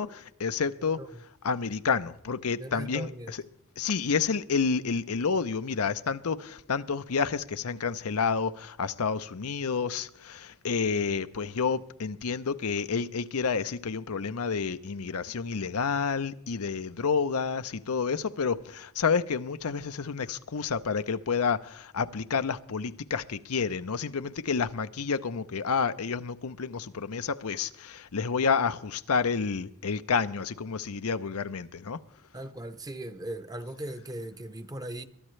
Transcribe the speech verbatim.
excepto americano, porque De ese también, también. es- sí, y es el, el- el- el odio, mira, es tanto, tantos viajes que se han cancelado a Estados Unidos. Eh, pues yo entiendo que él, él quiera decir que hay un problema de inmigración ilegal y de drogas y todo eso, pero sabes que muchas veces es una excusa para que él pueda aplicar las políticas que quiere, ¿no? Simplemente que las maquilla como que, ah, ellos no cumplen con su promesa, pues les voy a ajustar el, el caño, así como se diría vulgarmente, ¿no? Tal cual, sí, eh, algo que, que, que vi por ahí.